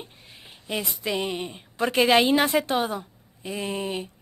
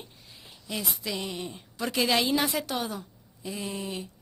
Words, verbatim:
este, porque de ahí nace todo. Eh,